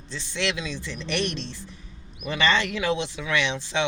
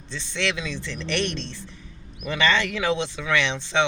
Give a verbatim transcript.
the seventies and eighties when I, you know, was around. So